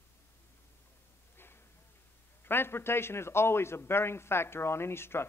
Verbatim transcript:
Transportation is always a bearing factor on any structure.